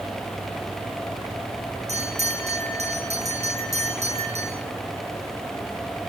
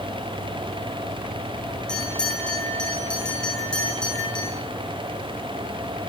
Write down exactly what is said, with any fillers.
(no speech)